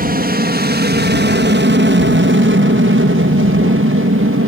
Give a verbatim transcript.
(no speech)